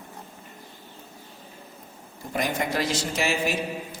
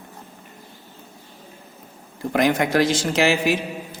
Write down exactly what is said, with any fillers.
तो prime factorisation क्या है फिर